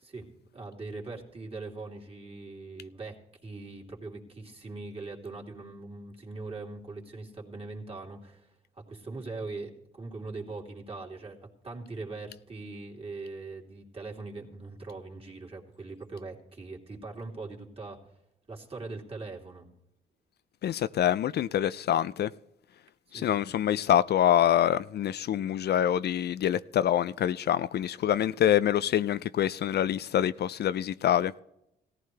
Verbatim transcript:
Sì, ha dei reperti telefonici vecchi, proprio vecchissimi, che le ha donati un, un signore, un collezionista beneventano a questo museo e comunque uno dei pochi in Italia, cioè ha tanti reperti eh, di telefoni che non trovi in giro, cioè quelli proprio vecchi e ti parla un po' di tutta la storia del telefono. Pensa a te, è molto interessante. Sì, Sì, non sì. sono mai stato a nessun museo di, di elettronica, diciamo, quindi sicuramente me lo segno anche questo nella lista dei posti da visitare.